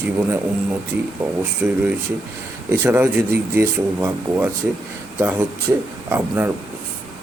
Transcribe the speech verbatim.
জীবনে উন্নতি অবশ্যই রয়েছে। এছাড়াও যেদিক দিয়ে সৌভাগ্য আছে তা হচ্ছে আপনার